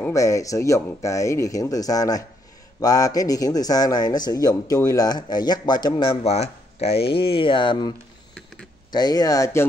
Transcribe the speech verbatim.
về sử dụng cái điều khiển từ xa này. Và cái điều khiển từ xa này nó sử dụng chui là jack ba chấm năm và cái um, cái uh, chân